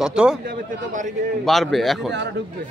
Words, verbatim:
তত বাড়বে এখন।